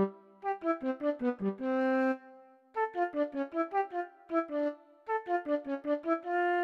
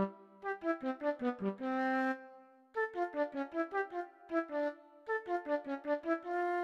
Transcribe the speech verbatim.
(no speech)